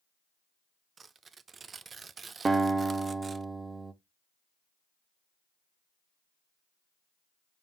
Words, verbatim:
(no speech)